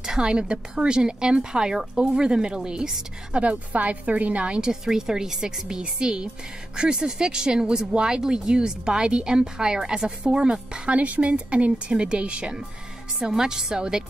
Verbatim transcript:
time of the Persian Empire over the Middle East, about five thirty-nine to three thirty-six B C, crucifixion was widely used by the empire as a form of punishment and intimidation. So much so that